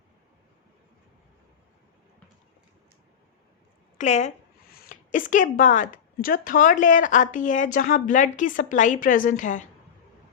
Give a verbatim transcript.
Clear. इसके बाद जो थर्ड लेयर आती है जहाँ ब्लड की सप्लाई प्रेजेंट है,